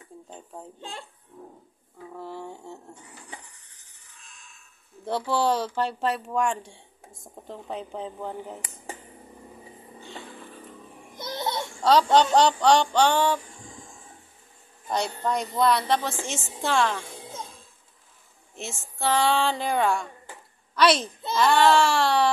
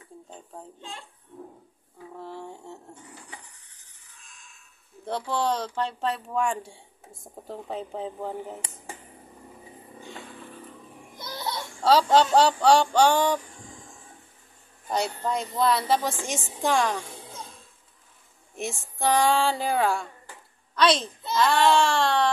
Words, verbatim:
Pintay five. Uh, uh, uh. Double five five one. Gusto ko itong five five one, guys. Up, up, up, up, up. five five one. Tapos Iska. Iska Lera. Ay! Ah!